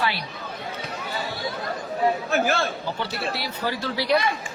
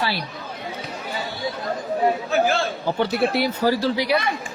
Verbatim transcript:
অপরদিকে team Faridul brigade